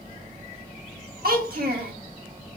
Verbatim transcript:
Enter.